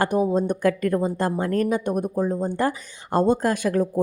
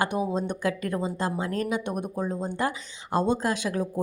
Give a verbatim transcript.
ಅಥವಾ ಒಂದು ಕಟ್ಟಿರುವಂಥ ಮನೆಯನ್ನು ತೆಗೆದುಕೊಳ್ಳುವಂಥ ಅವಕಾಶಗಳು